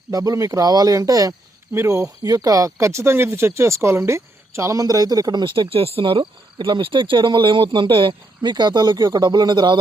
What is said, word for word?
డబ్బులు మీకు రావాలి అంటే మీరు ఈ యొక్క ఖచ్చితంగా ఇది చెక్ చేసుకోవాలండి. చాలామంది రైతులు ఇక్కడ మిస్టేక్ చేస్తున్నారు. ఇట్లా మిస్టేక్ చేయడం వల్ల ఏమవుతుందంటే మీ ఖాతాలోకి ఒక డబ్బులు అనేది రాదు.